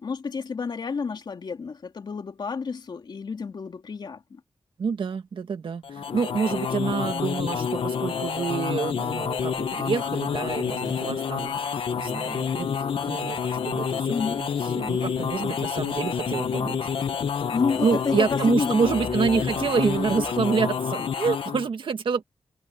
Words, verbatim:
Может быть, если бы она реально нашла бедных, это было бы по адресу, и людям было бы приятно. Ну да, да-да-да. Ну, может быть, она думала, что поскольку вы, э, как бы приехали, да, и может быть, у вас там вкусная еда, может быть, на самом деле хотела помочь. Ну, Ну, это я я к даже тому, не что, может быть, она не хотела именно расхламляться. Может быть, хотела